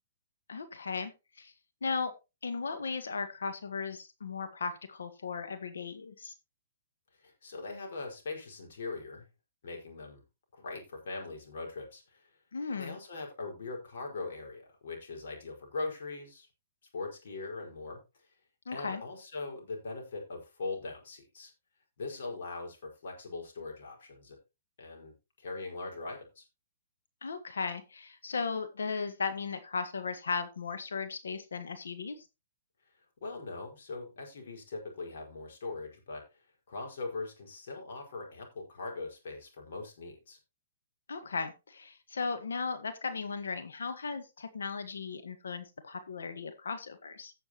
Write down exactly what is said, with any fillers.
Okay. Now, in what ways are crossovers more practical for everyday use? So they have a spacious interior, making them great for families and road trips. They Hmm. also have a rear cargo area, which is ideal for groceries, sports gear, and more. And Okay. also the benefit of fold down seats. This allows for flexible storage options and carrying larger items. Okay. So does that mean that crossovers have more storage space than S U Vs? Well, no, so S U Vs typically have more storage, but crossovers can still offer ample cargo space for most needs. Okay. So now that's got me wondering, how has technology influenced the popularity of crossovers?